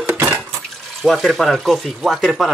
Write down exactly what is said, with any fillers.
Water para el coffee, water para